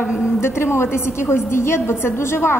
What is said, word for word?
Дотримуватись якихось дієт, бо це дуже важко.